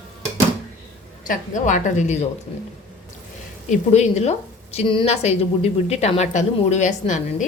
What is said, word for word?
చక్కగా water release అవుతుంది. ఇప్పుడు ఇందులో చిన్న సైజు బుడ్డి బుడ్డి టమాటాలు మూడు వేస్తున్నానండి.